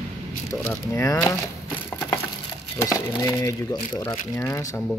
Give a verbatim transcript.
untuk raknya. Terus ini juga untuk raknya, sambung